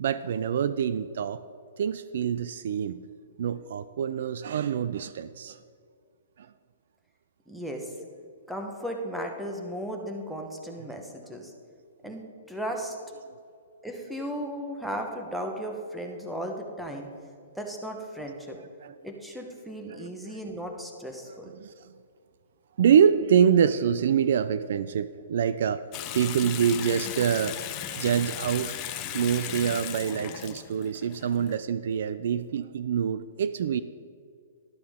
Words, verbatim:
But whenever they talk, things feel the same. No awkwardness or no distance. Yes, comfort matters more than constant messages. And trust, if you have to doubt your friends all the time, that's not friendship. It should feel easy and not stressful. Do you think the social media affect friendship? Like uh, people will just uh, judge out make uh, by likes and stories. If someone doesn't react, they feel ignored. It's weird.